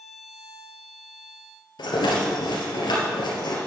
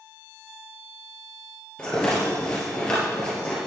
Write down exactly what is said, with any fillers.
(no speech)